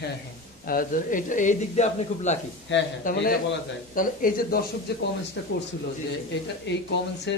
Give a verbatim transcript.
হ্যাঁ হ্যাঁ, এটা এই দিক দিয়ে আপনি খুব লাকি। হ্যাঁ হ্যাঁ, তার মানে বলা যায়। তাহলে এই যে দর্শক যে কমেন্টসটা করছিল যে এটা এই কমেন্টসের